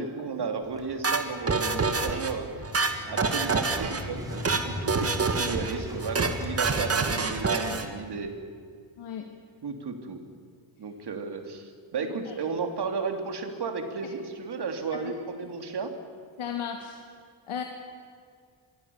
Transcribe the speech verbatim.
On a relié ça dans le oui. Tout, tout, tout. Donc, euh, bah écoute, on en reparlera une prochaine fois avec plaisir si tu veux. Là, je dois aller promener mon chien. Ça marche. Euh...